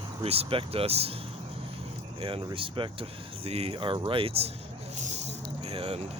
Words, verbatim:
respect us and respect the our rights and